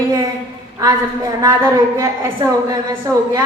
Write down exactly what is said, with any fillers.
आज नादर हो गया, ऐसा हो गया, वैसा हो गया।